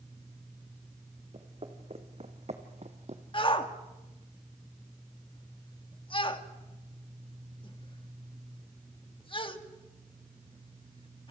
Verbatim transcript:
(no speech)